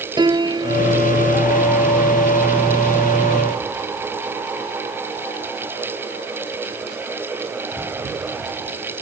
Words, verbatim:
(no speech)